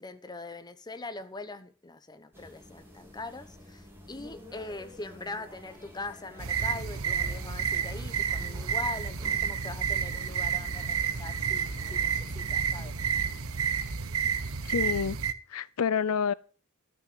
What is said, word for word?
dentro de Venezuela los vuelos, no sé, no creo que sean tan caros. Y eh, siempre vas a tener tu casa en Maracaibo y tus amigos van a seguir ahí, tu familia igual, entonces como que vas a tener un lugar a donde regresar si, si necesitas, ¿sabes? Sí, pero no,